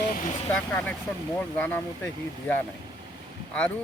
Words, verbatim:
বিশটা কানেকশ্যন মোৰ জানা মতে সি দিয়া নাই আৰু